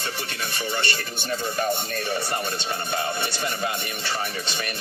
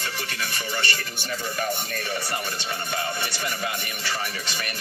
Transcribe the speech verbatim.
to Putin and for Russia. It was never about NATO. That's not what it's been about. It's been about him trying to expand